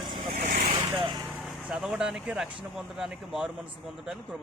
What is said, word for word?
చదవడానికి, రక్షణ పొందడానికి, మారు మనసు పొందడానికి